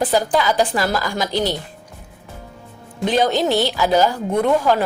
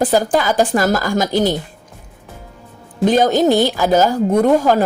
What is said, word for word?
peserta atas nama Ahmad ini. Beliau ini adalah guru honor